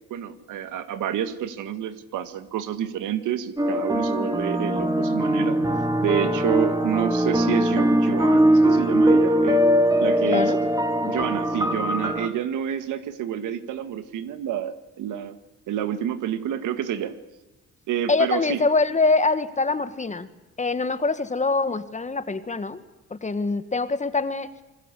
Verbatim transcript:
Bueno, eh, a, a varias personas les pasan cosas diferentes y cada uno se vuelve eh, loco a su manera. De hecho, no sé si es Jo- Joana, es que se llama ella, eh, la que es, Claro. Joana, sí, Joana, ella no es la que se vuelve adicta a la morfina en la, en la, en la última película, creo que es ella. Eh, Ella pero también se sí, vuelve adicta a la morfina. Eh, no me acuerdo si eso lo muestran en la película o no, porque mm, tengo que sentarme.